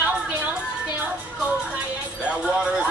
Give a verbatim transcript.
Down, down, down, go, Diane. That water is